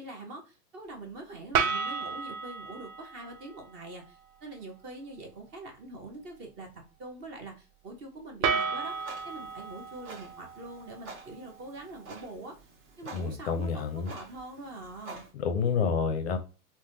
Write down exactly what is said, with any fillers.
đi làm á, cái bắt đầu mình mới hoảng lại, mình mới ngủ, nhiều khi ngủ được có hai ba tiếng một ngày à. Nên là nhiều khi như vậy cũng khá là ảnh hưởng đến cái việc là tập trung, với lại là ngủ trưa của mình bị mệt quá đó, cái mình phải ngủ trưa liền một mạch luôn để mình, kiểu như là, cố gắng là ngủ bù á, chứ ngủ Ừm, xong công nó vẫn có nhận. mệt hơn thôi à. Đúng rồi đó.